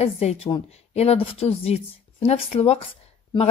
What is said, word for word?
الزيتون. الا ضفتوا الزيت في نفس الوقت ما